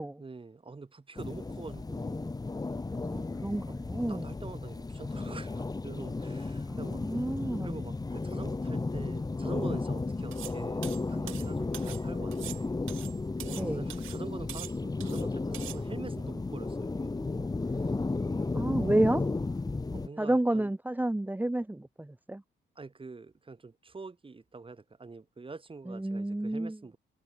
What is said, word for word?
어. 네. 아 근데 부피가 너무 커 가지고 나도 할 그런가요? 때마다 이거 귀찮더라고요. 그래서 그냥 막 그리고 막 그 아. 자전거 탈 때 자전거는 진짜 어떻게 어떻게 다 해가지고 탈 거 아니에요. 네. 그 자전거는 팔았거든요. 자전거 탈 때 저는 헬멧도 못 버렸어요 아 왜요? 뭔가 안 자전거는 파셨는데 헬멧은 못 파셨어요? 아니 그 그냥 좀 추억이 있다고 해야 될까요? 아니 그 여자 친구가 제가 이제 그 헬멧은 음. 못